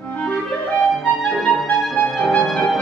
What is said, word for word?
(no speech)